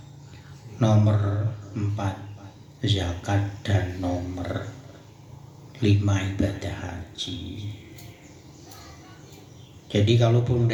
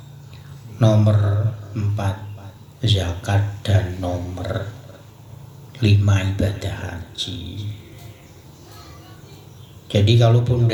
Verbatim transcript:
Nomor empat zakat dan nomor lima ibadah haji. Jadi kalaupun